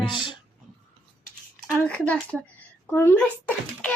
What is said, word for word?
Arkadaşlar görmezden